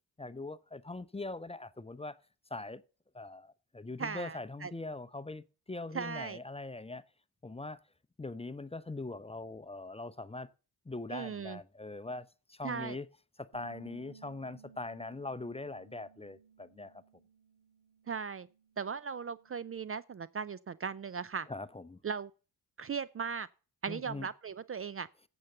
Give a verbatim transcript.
อยากดูว่า เอ่อ ท่องเที่ยวก็ได้ อะ สมมุติว่าสาย เอ่อ เอ่อ ยูคทูบ่เบะ อร์สายท่อแงต่ เที่ยว เขาไปเที่ยวใชที่ไหน ่ อะไรอย่างเงี้ย ผมว่าเดี๋ยวนี้มันก็สะดวก เรา เอ่อ เราสามารถดูไอืด้เหมือนกัน ม เออ ว่า ช ช่ใอชงนี้ ่ สไตล์นี้ ช่องนั้นสไตล์นั้น เราดูได้หลายแบบเลย แบบเนี้ยครับผม ใช่ แต่ว่าเรา เราเคยมีนะสถานการณ์อยู่สถานการณ์หนึ่งอะค่ะ ครับผม เราเครียดมาก อันนี้ยออือฮึ มรับเลยว่าตัวเองอะ